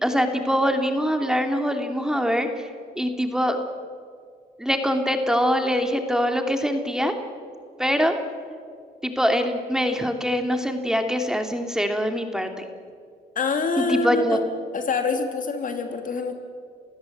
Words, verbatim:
O sea, tipo, volvimos a hablar, nos volvimos a ver y tipo, le conté todo, le dije todo lo que sentía, pero tipo, él me dijo que no sentía que sea sincero de mi parte. Y tipo, yo, Ah, o sea, Roy supuso el maño por tus emo-